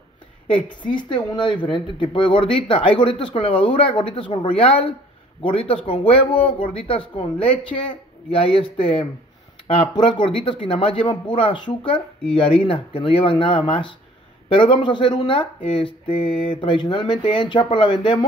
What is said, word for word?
Existe una diferente tipo de gordita. Hay gorditas con levadura, gorditas con royal, gorditas con huevo, gorditas con leche. Y hay este uh, puras gorditas que nada más llevan pura azúcar y harina, que no llevan nada más. Pero hoy vamos a hacer una, este, tradicionalmente en Chiapas la vendemos.